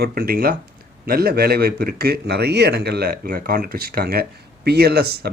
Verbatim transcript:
Note பண்ணிட்டீங்களா? நல்ல வேலைவாய்ப்பு இருக்குது. நிறைய இடங்களில் இவங்க கான்ட்ராக்ட் வச்சுருக்காங்க. பிஎல்எஸ்